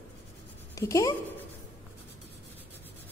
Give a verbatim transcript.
ठीक है।